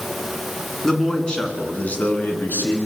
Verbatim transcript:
The boy chuckled as though he had received